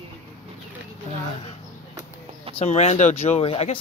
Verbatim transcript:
Uh, some rando jewelry. I guess